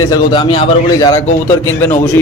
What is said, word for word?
আমি আবার বলি যারা কবুতর কিনবেন অবশ্যই